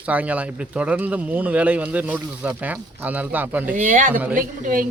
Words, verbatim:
சாயங்காலம் இப்படி தொடர்ந்து மூணு வேளை வந்து நூடுல்ஸ் சாப்பிட்டேன், அதனால தான் அப்பண்டிக்ஸ்.